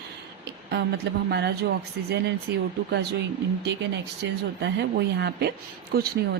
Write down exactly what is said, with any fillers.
आ, मतलब हमारा जो oxygen and C O two का जो इनटेक एंड एक्सचेंज होता है वो यहाँ पे कुछ नहीं होता।